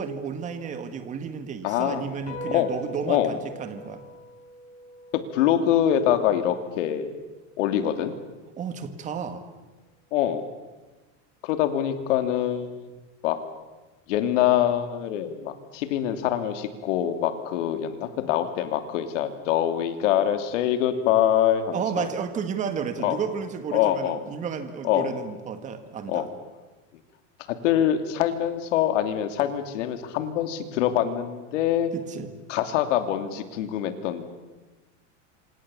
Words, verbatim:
아니면 온라인에 어디 올리는 데 있어? 아, 아니면 그냥 어, 너, 너만 어. 간직하는 거야? 그 블로그에다가 이렇게 올리거든. 어, 좋다. 어. 그러다 보니까는 막 옛날에 막 티비는 사랑을 싣고 막 그였나? 그 나올 때 막 그 이제 No we gotta say goodbye 어, 하면서 맞아. 어, 그 유명한 노래죠. 어, 누가 부른지 어, 모르지만 어, 유명한 어, 노래는 어, 나 안다. 어. 다들 살면서 아니면 삶을 지내면서 한 번씩 들어봤는데 그치? 가사가 뭔지 궁금했던